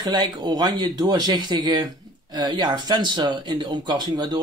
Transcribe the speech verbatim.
gelijk oranje doorzichtige uh, ja, venster in de omkasting, waardoor